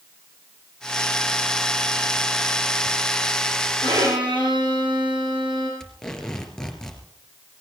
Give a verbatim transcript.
(no speech)